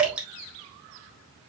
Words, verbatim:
(no speech)